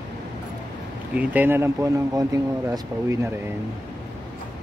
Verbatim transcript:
Hihintay na lang po ng konting oras, pauwi na rin.